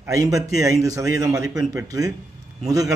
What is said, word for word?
ஐம்பத்தி ஐந்து சதவீதம் மதிப்பெண் பெற்று முதுகலை